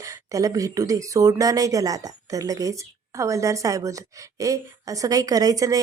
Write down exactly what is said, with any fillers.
त्याला भेटू दे, सोडणार नाही त्याला आता. तर लगेच हवालदार साहेब बोलतात, ए असं काही करायचं नाही